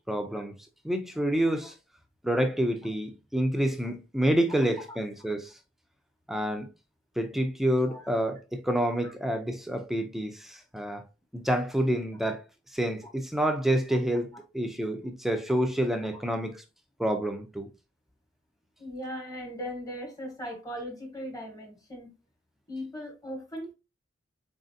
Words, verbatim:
problems, which reduce productivity, increase m- medical expenses, and pretitude uh, economic uh, disparities. Uh, junk food, in that sense, it's not just a health issue; it's a social and economic problem too. Yeah, and then there's a psychological dimension. People often